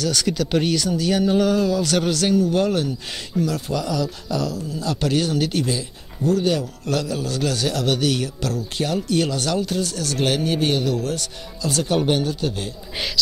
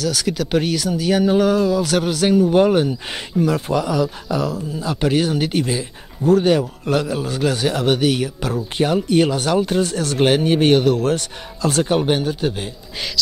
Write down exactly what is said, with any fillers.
Escrit a París en dient els arrasens no volen. I a, a, a París han dit, i bé, guardeu l'església abadia parroquial i les altres esglésies, n'hi havia dues, els cal vendre també.